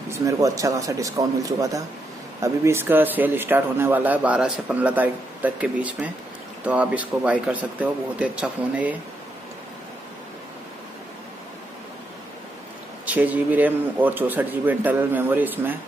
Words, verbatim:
इसमें मेरे को अच्छा खासा डिस्काउंट मिल चुका था। अभी भी इसका सेल स्टार्ट होने वाला है बारह से पंद्रह तारीख तक के बीच में, तो आप इसको बाय कर सकते हो। बहुत ही अच्छा फ़ोन है ये। छः जी बी रैम और चौंसठ जी बी इंटरनल मेमोरी इसमें